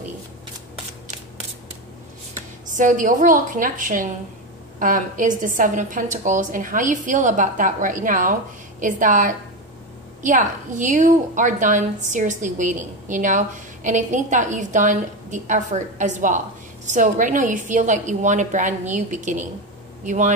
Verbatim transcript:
So the overall connection um, is the Seven of Pentacles, and how you feel about that right now is that, yeah, you are done seriously waiting, you know, and I think that you've done the effort as well. So right now you feel like you want a brand new beginning. You want